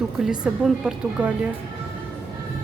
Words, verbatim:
Лиссабон, Португалия.